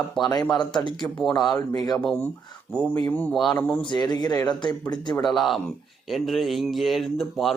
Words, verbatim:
பனை மரத்தடிக்கு போனால் மிகவும் பூமியும் வானமும் சேருகிற இடத்தை பிடித்து விடலாம் என்று இங்கே இருந்து பார்க்க